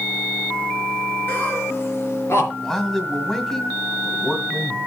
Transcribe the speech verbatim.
While they were waking, the workmen